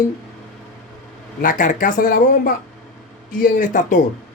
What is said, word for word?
la carcasa de la bomba y en el estator.